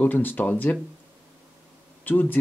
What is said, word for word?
Go to install zip, choose zip